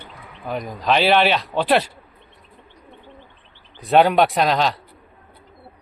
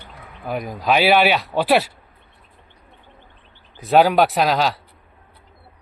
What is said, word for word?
Arıyorsun. Hayır Arya, otur. Kızarım bak sana ha.